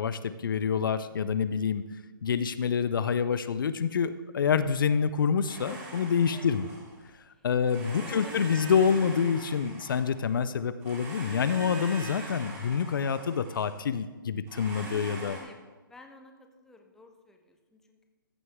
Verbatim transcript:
yavaş tepki veriyorlar ya da ne bileyim gelişmeleri daha yavaş oluyor. Çünkü eğer düzenini kurmuşsa onu değiştirmiyor. Eee, bu kültür bizde olmadığı için sence temel sebep bu olabilir mi? Yani o adamın zaten günlük hayatı da tatil gibi tınladığı ya da Yani ben ona katılıyorum, doğru söylüyorsun. Çünkü